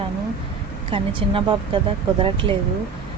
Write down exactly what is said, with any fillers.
కానీ చిన్న బాబు కదా కుదరట్లేదు.